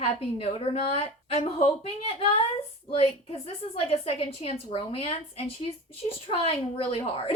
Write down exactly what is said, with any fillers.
happy note or not. I'm hoping it does, like, because this is like a second chance romance, and she's she's trying really hard.